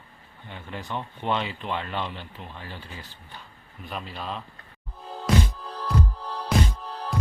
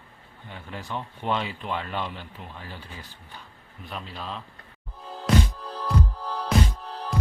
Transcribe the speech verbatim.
네, 그래서 고하게 또 알라우면 또 알려드리겠습니다. 감사합니다.